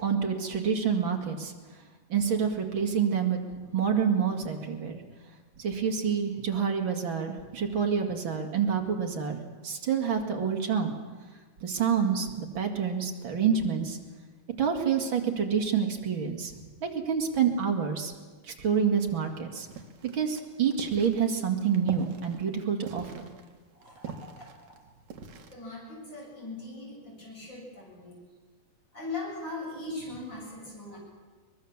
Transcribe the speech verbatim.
onto its traditional markets instead of replacing them with modern malls everywhere. So if you see Johari Bazaar, Tripolia Bazaar and Bapu Bazaar still have the old charm. The sounds, the patterns, the arrangements, it all feels like a traditional experience. Like you can spend hours exploring these markets because each lane has something new and beautiful to offer. The markets are indeed a treasured memory. I love how each one has its own